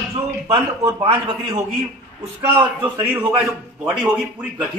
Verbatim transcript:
जो बंद और बांझ बकरी होगी उसका जो शरीर होगा, जो बॉडी होगी पूरी गठी